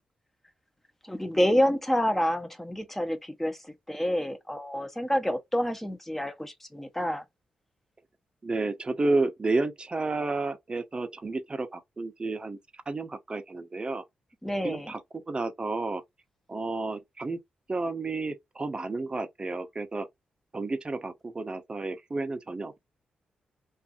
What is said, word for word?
저기 내연차랑 전기차를 비교했을 때, 어, 생각이 어떠하신지 알고 싶습니다. 네, 저도 내연차에서 전기차로 바꾼 지 한 사 년 가까이 되는데요. 이거 네, 바꾸고 나서, 어, 장점이 더 많은 것 같아요. 그래서 전기차로 바꾸고 나서의 후회는 전혀 없어요.